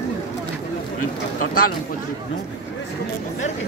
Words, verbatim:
Total un potrip, nu?